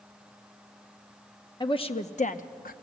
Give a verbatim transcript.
I wish she was dead.